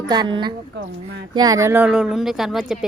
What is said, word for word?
กันนะย่าเดี๋ยวเราลุ้นด้วยกันว่าจะเป็น